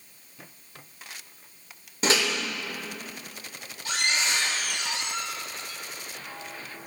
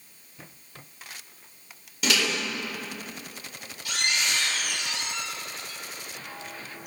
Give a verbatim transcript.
(no speech)